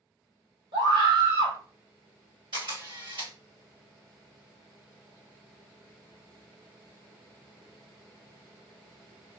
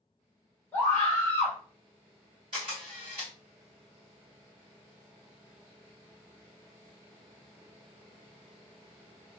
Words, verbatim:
(no speech)